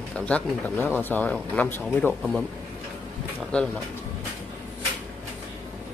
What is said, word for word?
Cảm giác cảm giác là sao khoảng năm sáu mươi độ ấm ấm. Đó, rất là nóng.